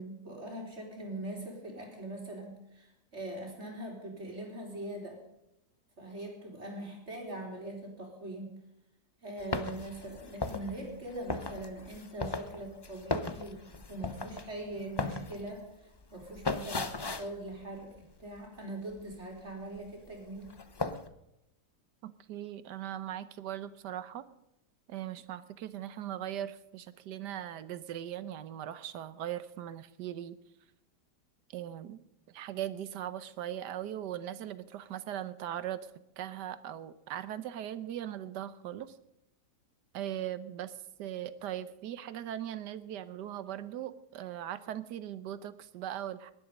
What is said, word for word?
بقها بشكل مناسب في الأكل مثلا، آه، أسنانها بتقلبها زيادة، فهي بتبقى محتاجة عمليات التقويم. آه مثلا. لكن غير كده مثلا انت شكلك طبيعي ومفيش أي مشكلة، مفيش مثلا أعراض لحرق بتاع، أنا ضد ساعتها عملية التجميل. اوكي، انا معاكي برضو بصراحة. آه، مش مع فكرة ان احنا نغير في شكلنا جذريا، يعني ما اروحش اغير في مناخيري. آه، الحاجات دي صعبة شوية قوي، والناس اللي بتروح مثلا تعرض فكها او عارفة انت الحاجات دي انا ضدها خالص. آه، بس آه، طيب في حاجة تانية الناس بيعملوها برضو. آه، عارفة انت البوتوكس بقى